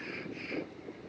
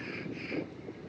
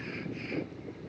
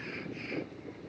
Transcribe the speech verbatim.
(no speech)